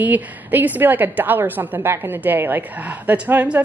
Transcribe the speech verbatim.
They used to be like a dollar something back in the day. Like, the times I've